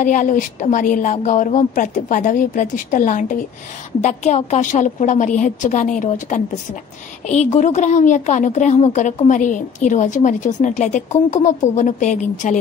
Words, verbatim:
కార్యాలు ఇష్ట మరి గౌరవం ప్రతి పదవి ప్రతిష్ట లాంటివి దక్కే అవకాశాలు కూడా మరి హెచ్చుగానే ఈ రోజు కనిపిస్తున్నాయి. ఈ గురుగ్రహం యొక్క అనుగ్రహం కొరకు మరి ఈ రోజు మరి చూసినట్లయితే కుంకుమ పువ్వును ఉపయోగించాలి.